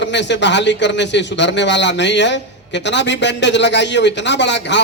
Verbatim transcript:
करने से, बहाली करने से सुधरने वाला नहीं है। कितना भी बैंडेज लगाइए, वो इतना बड़ा घाव